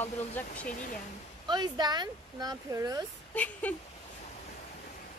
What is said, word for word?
Kaldırılacak bir şey değil yani. O yüzden ne yapıyoruz?